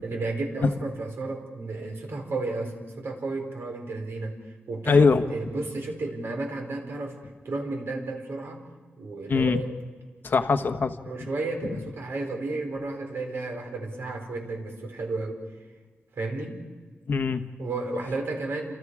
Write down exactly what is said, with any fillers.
اللي بيعجبني اصلا في اصاله ان صوتها قوي، اصلا صوتها قوي بطريقه بنت لذينه. وبتعرف ايوه. ت- بص، شفت المقامات عندها، بتعرف تروح من ده لده بسرعه، واللي هو امم. ايه، صح، حصل حصل. وشويه تبقى صوتها عالي طبيعي، مره واحده تلاقي لها واحده بتسقع في ودنك، بس صوت حلو قوي. فاهمني؟ امم. و- وحلاوتها كمان